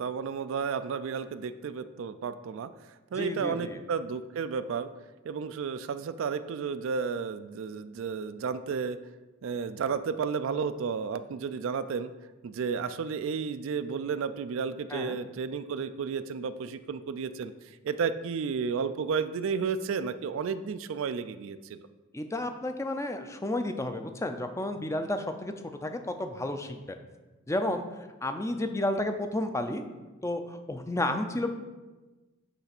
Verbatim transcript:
তার মানে বোধ হয় আপনার বিড়ালকে দেখতে পেত পারত না। তবে জি, এটা জি, জি। অনেকটা দুঃখের ব্যাপার এবং স সাথে, সাথে আরেকটু জ জা জা জা জানতে এ জানাতে পারলে ভালো হতো। আপনি যদি জানাতেন যে আসলে এই যে বললেন আপনি বিড়ালকে ট্রে হ্যাঁ। ট্রেনিং করে করিয়েছেন বা প্রশিক্ষণ করিয়েছেন, এটা কি অল্প কয়েকদিনেই হয়েছে নাকি অনেকদিন সময় লেগে গিয়েছিল? এটা আপনাকে মানে সময় দিতে হবে, বুঝছেন? যখন বিড়ালটা সবথেকে ছোট থাকে তত ভালো শিখবে। যেমন আমি যে বিড়ালটাকে প্রথম পালি, তো ওর নাম ছিল